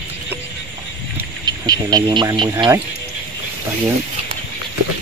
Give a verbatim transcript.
thì là diện bàn mùi hái và những